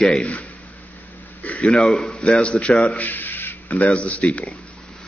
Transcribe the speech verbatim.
game. You know, there's the church and there's the steeple.